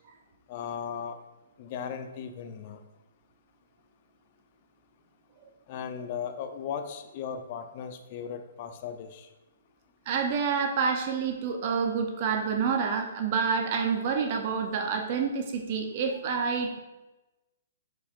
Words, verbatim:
uh, guarantee win. uh, And uh, uh, what's your partner's favorite pasta dish? Uh, they are partially to a good carbonara, but I'm worried about the authenticity. If I